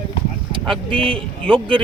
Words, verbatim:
अगदी योग्य